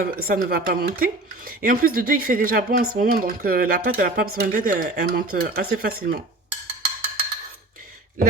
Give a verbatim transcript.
ça ne va pas monter. Et en plus de deux, il fait déjà bon en ce moment, donc euh, la pâte, elle n'a pas besoin d'aide, elle, elle monte assez facilement. Là,